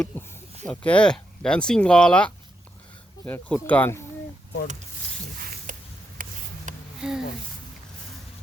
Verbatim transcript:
โอเคแดนซิ่งรอละเดี๋ยวขุดก่อน